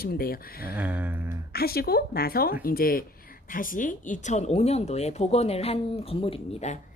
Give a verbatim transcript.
하시면 돼요. 음. 하시고 나서 이제 다시 이천오 년도에 복원을 한 건물입니다.